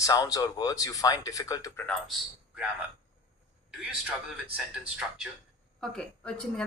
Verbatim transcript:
sounds or words you find difficult to pronounce. Grammar. Do you struggle with sentence structure? Okay, వచ్చింది